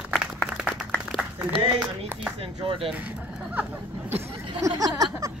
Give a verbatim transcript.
Today on E T Saint Jordan,